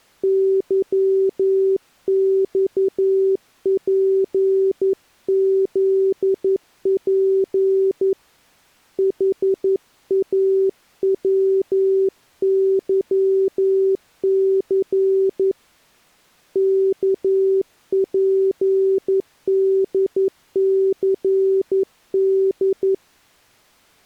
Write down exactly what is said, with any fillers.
(no speech)